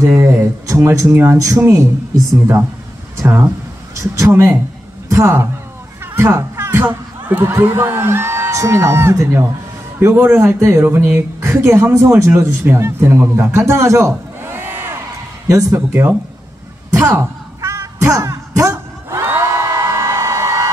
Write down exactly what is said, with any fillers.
이제 정말 중요한 춤이 있습니다. 자, 추, 처음에 타, 타, 타 이렇게 골반 춤이 나오거든요. 요거를 할 때 여러분이 크게 함성을 질러주시면 되는 겁니다. 간단하죠? 네. 연습해볼게요. 타, 타, 타.